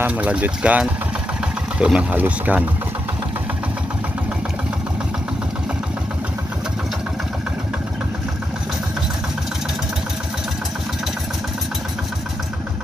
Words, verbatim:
melanjutkan untuk menghaluskan.